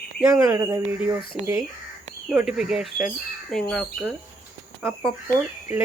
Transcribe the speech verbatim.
ഞങ്ങളിടുന്ന വീഡിയോസിൻ്റെ നോട്ടിഫിക്കേഷൻ നിങ്ങൾക്ക് അപ്പോൾ